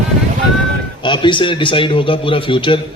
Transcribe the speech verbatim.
आप ही से डिसाइड होगा पूरा फ्यूचर।